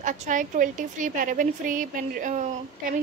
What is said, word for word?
अच्छा है, cruelty free, paraben free,